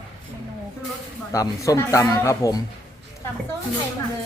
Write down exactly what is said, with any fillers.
ตำส้มตำครับผมตำส้มไข่